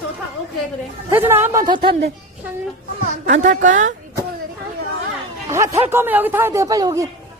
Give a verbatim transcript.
좋다. 오케이 그래. 태준아 한 번 더 탄대. 안 탈 거야? 아, 탈 거면 여기 타야 돼요. 빨리 여기.